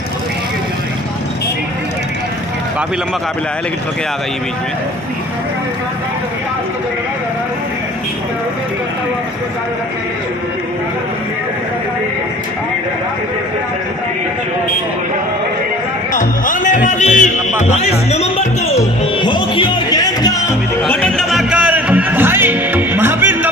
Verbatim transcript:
काफ़ी लंबा काफिला है, लेकिन ट्रकें आ गई हैं बीच में। आने वाली बाईस नवंबर को हॉकी और गेंद का बटन दबाकर भाई महावीर